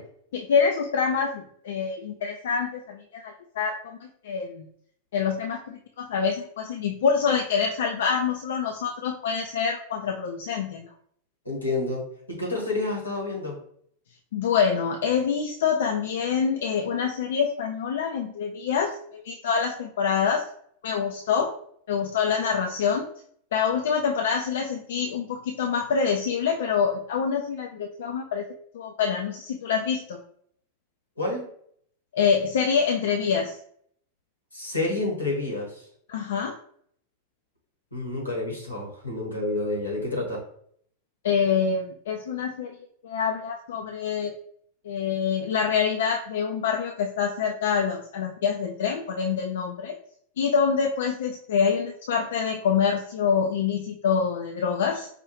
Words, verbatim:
tiene sus tramas eh, interesantes también de analizar cómo es que en, en los temas críticos a veces pues el impulso de querer salvar no solo nosotros puede ser contraproducente, ¿no? Entiendo. ¿Y qué otras series has estado viendo? Bueno, he visto también eh, una serie española, Entre Vías, vi todas las temporadas, me gustó, me gustó la narración. La última temporada sí la sentí un poquito más predecible, pero aún así la dirección me parece que estuvo buena. No sé si tú la has visto. ¿Cuál? Eh, serie Entre Vías. Serie Entre Vías. Ajá. Mm, Nunca la he visto, nunca he oído de ella. ¿De qué trata? Eh, es una serie que habla sobre eh, la realidad de un barrio que está cerca a, los, a las vías del tren, por ende el nombre, y donde pues este, hay una suerte de comercio ilícito de drogas.